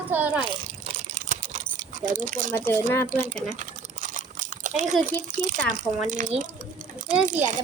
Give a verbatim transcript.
เธอหน่อยเดี๋ยวทุกคนมาเจอหน้าเพื่อนกันนะอันนี้คือคลิปที่สามของวันนี้นี่สิอาจจะ